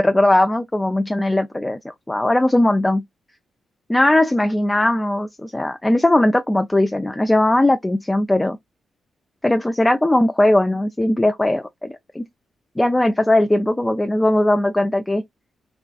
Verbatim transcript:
recordábamos como mucho en él porque decíamos, wow, éramos un montón. No nos imaginábamos, o sea, en ese momento, como tú dices, no, nos llamaban la atención, pero, pero pues era como un juego, ¿no? Un simple juego, pero bueno, ya con el paso del tiempo como que nos vamos dando cuenta que